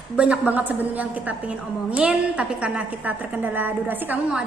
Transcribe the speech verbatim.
banyak banget sebenarnya yang kita pengen omongin, tapi karena kita terkendala durasi, kamu mau